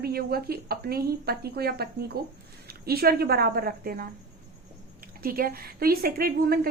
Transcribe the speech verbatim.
ये हुआ कि अपने ही पति को या पत्नी को ईश्वर के बराबर रख देना, ठीक है। तो ये सेक्रेड वुमेन